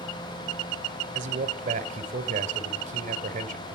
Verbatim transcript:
As he walked back, he forecast with keen apprehension